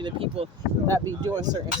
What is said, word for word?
the people that be doing certain